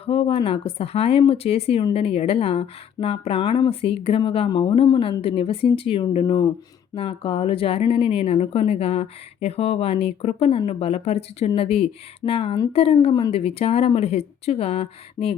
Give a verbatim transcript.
యెహోవా నాకు సహాయము చేసి ఉండని ఎడల నా ప్రాణము శీఘ్రముగా మౌనమునందు నివసించియుండును. నా కాలు జారినని నేను అనుకొనగా యెహోవా నీ కృప నన్ను బలపరచుచున్నది. నా అంతరంగమందు విచారములు హెచ్చుగా నీ